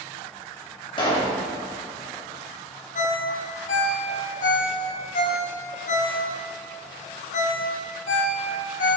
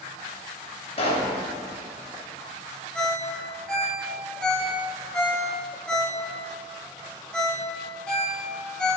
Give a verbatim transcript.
(no speech)